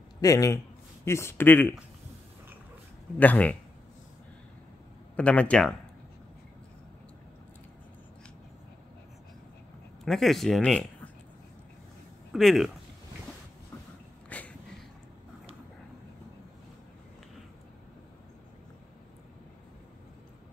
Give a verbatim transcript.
Dia ni. Yes, clear. Dah ni. Pada macam. Nak kasi ni. Clear.